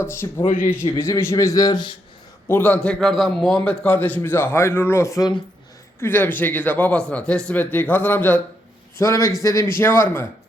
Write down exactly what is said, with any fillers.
İşi, proje işi bizim işimizdir. Buradan tekrardan Muhammed kardeşimize hayırlı olsun. Güzel bir şekilde babasına teslim ettik. Hasan amca, söylemek istediğin bir şey var mı?